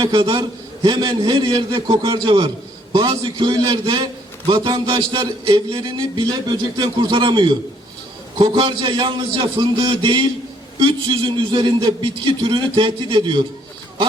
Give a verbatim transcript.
kadar hemen her yerde kokarca var. Bazı köylerde vatandaşlar evlerini bile böcekten kurtaramıyor. Kokarca yalnızca fındığı değil, üç yüzün üzerinde bitki türünü tehdit ediyor.